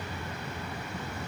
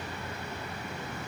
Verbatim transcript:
(no speech)